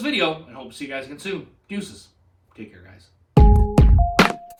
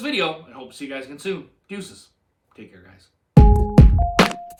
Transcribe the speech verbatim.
video and hope to see you guys again soon. Deuces. Take care, guys.